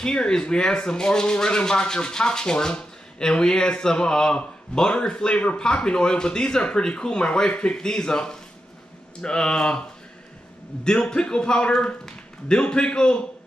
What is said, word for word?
Here is we have some Orville Redenbacher popcorn, and we have some uh, buttery flavored popping oil, but these are pretty cool. My wife picked these up. Uh, dill pickle powder, dill pickle,